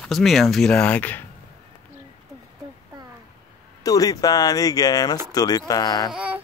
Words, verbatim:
Az milyen virág? Tulipán, igen, az tulipán.